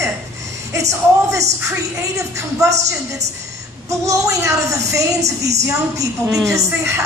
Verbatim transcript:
It's all this creative combustion that's blowing out of the veins of these young people because they have